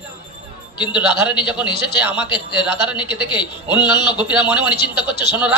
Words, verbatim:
কিন্তু রাধারানী যখন এসেছে আমাকে রাধারানীকে দেখে অন্যান্য গোপীরা মনে মনে চিন্তা করছে, শোনো